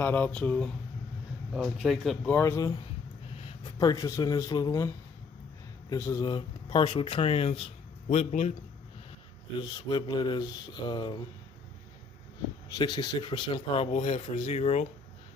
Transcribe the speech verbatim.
Shout out to uh, Jacob Garza for purchasing this little one. This is a partial trans Whiplet. This Whiplet is um, sixty-six percent probable head for zero.